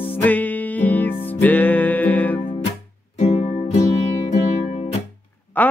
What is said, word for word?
ясный свет.